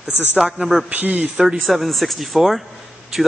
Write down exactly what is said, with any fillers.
This is stock number P thirty-seven sixty-four.